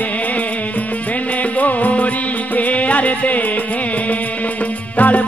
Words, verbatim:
बिन गोरी के अर देखें